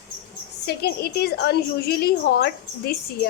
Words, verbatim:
Second, it is unusually hot this year.